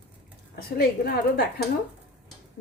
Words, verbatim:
আসলে এগুলো আরো দেখানো